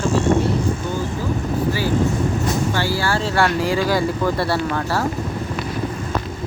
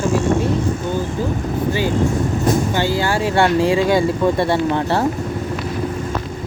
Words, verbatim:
Will be go to straight. Five are ఇలా నేరుగా వెళ్ళిపోతుంది అనమాట.